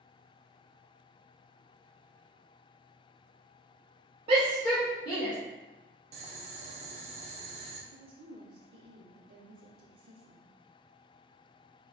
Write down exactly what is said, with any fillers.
Mister Penis. It was used the eve of their visit to the seaside.